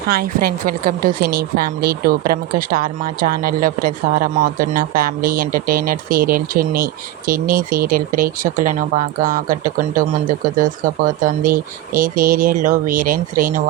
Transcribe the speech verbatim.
Hi friends, welcome to cine family two. ప్రముఖ star మా ఛానల్లో ప్రసారం అవుతున్న ఫ్యామిలీ ఎంటర్టైనర్ సీరియల్ చిన్ని. చిన్ని సీరియల్ ప్రేక్షకులను బాగా ఆకట్టుకుంటూ ముందుకు దూసుకుపోతుంది. ఈ సీరియల్లో వీరేన్ శ్రీనివాస్